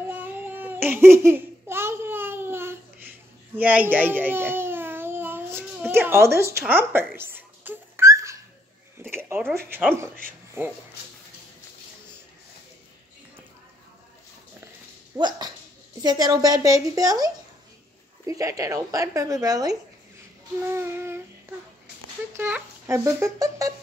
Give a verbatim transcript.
Yeah, yeah, yeah, yeah. Look at all those chompers. Look at all those chompers. Oh. What? Is that that old bad baby belly? Is that that old bad baby belly?